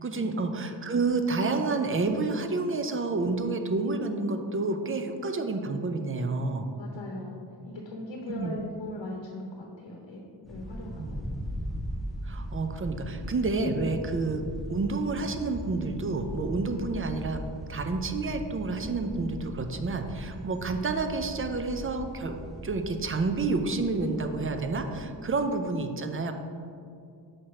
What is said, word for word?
꾸준히 어 그 다양한 앱을 활용해서 운동에 도움을 받는 것도 꽤 효과적인 방법이네요. 맞아요. 이게 음. 동기부여에 도움을 많이 주는 것 같아요, 앱을 활용하면. 어 그러니까. 근데 왜 그 운동을 하시는 분들도 뭐 운동뿐이 아니라 다른 취미 활동을 하시는 분들도 그렇지만 뭐 간단하게 시작을 해서 결 좀 이렇게 장비 욕심을 낸다고 해야 되나? 그런 부분이 있잖아요.